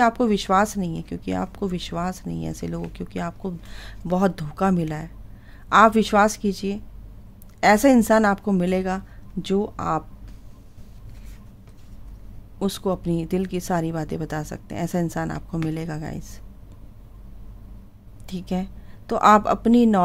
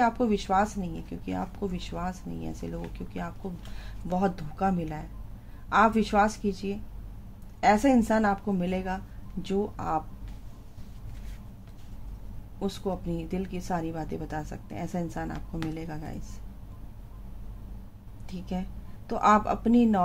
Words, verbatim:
आपको विश्वास नहीं है, क्योंकि आपको विश्वास नहीं है ऐसे लोगों, क्योंकि आपको बहुत धोखा मिला है। आप विश्वास कीजिए, ऐसा इंसान आपको मिलेगा जो आप उसको अपनी दिल की सारी बातें बता सकते हैं। ऐसा इंसान आपको मिलेगा गाइस, ठीक है। तो आप अपनी